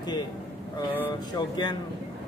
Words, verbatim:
Oke, uh, Shogun